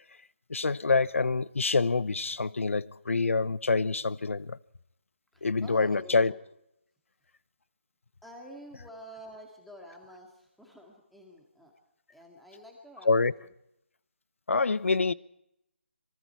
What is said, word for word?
It's like like an Asian movies, something like Korean, Chinese, something like that. Even though I'm not Chinese. Oh, I watch doramas from in, uh, and I like doramas Correct. too. Ah, you meaning